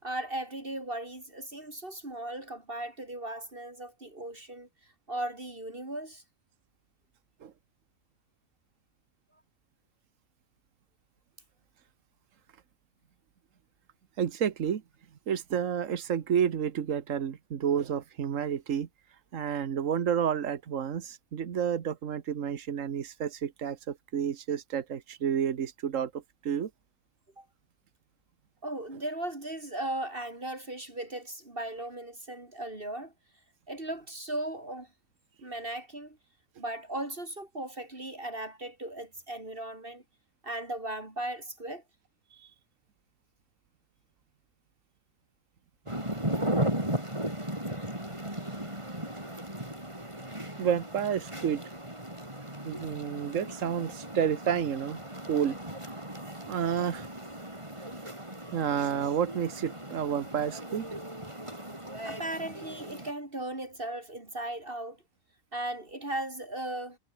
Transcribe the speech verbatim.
Our everyday worries seem so small compared to the vastness of the ocean or the universe. Exactly. It's the it's a great way to get a dose of humanity and wonder all at once. Did the documentary mention any specific types of creatures that actually really stood out of to you? Oh, there was this uh, anglerfish with its bioluminescent allure. It looked so uh, menacing, but also so perfectly adapted to its environment. And the vampire squid. Vampire squid. Mm, that sounds terrifying, you know. Cool. Uh, uh, what makes it a vampire squid? Apparently, it can turn itself inside out, and it has uh,